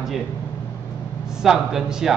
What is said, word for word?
界上跟下